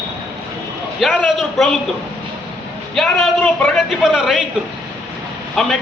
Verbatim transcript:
ಯಾರಾದರೂ ಪ್ರಮುಖರು, ಯಾರಾದರೂ ಪ್ರಗತಿಪರ ರೈತರು ಆ